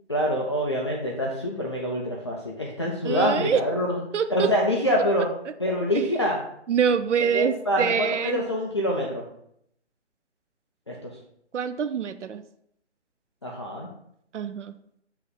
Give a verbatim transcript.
Claro, obviamente, está súper mega ultra fácil. Está en Ay. Sudáfrica, bro. O sea, Ligia, pero, pero Ligia, No ¿qué puede pasa? ¿Cuántos metros ser. son un kilómetro? Estos. ¿Cuántos metros? Ajá. Ajá.